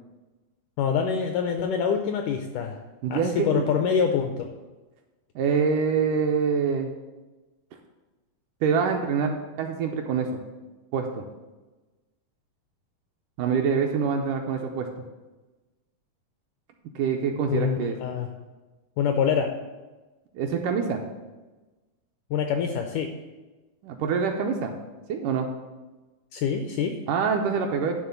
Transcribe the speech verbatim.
No, dame, dame, dame la última pista. Ya Así por, que por medio punto. eh, se va a entrenar casi siempre con eso puesto. La mayoría de veces uno va a entrenar con eso puesto. ¿Qué, qué consideras que es? Una, una polera. ¿Eso es camisa? Una camisa, sí. ¿Por regla es camisa? ¿Sí o no? Sí, sí. Ah, entonces la pegó.